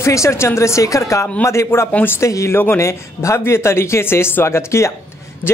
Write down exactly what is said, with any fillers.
Professor Chandrashekhar का मधेपुरा पहुंचते ही लोगों ने भव्य तरीके से स्वागत किया।